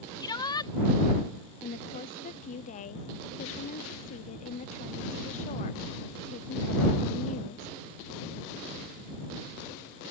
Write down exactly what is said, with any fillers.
In the course of a few days, the fishermen succeeded in returning to the shore, taking over the news.